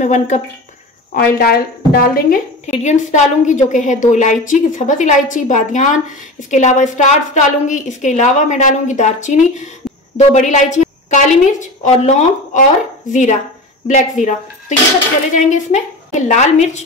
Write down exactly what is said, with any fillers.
One cup oil डाल डाल देंगे। इंग्रेडिएंट्स डालूंगी जो कि है दो इलायची, सब्ज इलायची, बादियान, इसके अलावा स्टार्च डालूंगी। इसके अलावा मैं डालूंगी दालचीनी, दो बड़ी इलायची, काली मिर्च और लौंग और जीरा, ब्लैक जीरा। तो ये सब चले जाएंगे इसमें। लाल मिर्च